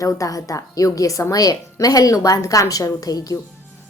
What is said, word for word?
રવતા હતા. યોગ્ય સમયે મહેલનું બાંધકામ શરૂ થઈ ગયું.